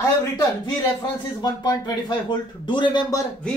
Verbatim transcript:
I have written V reference is one point two five volt. Do remember V